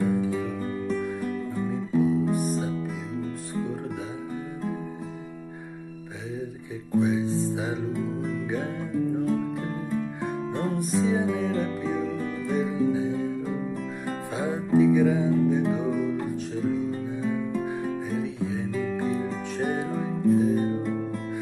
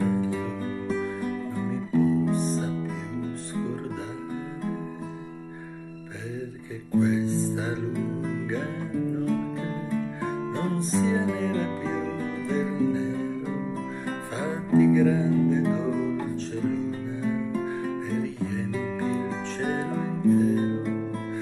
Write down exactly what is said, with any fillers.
non mi possa più scordare, perché questa lunga notte non sia nera più del nero, fatti grande dolce luna e riempi il cielo intero.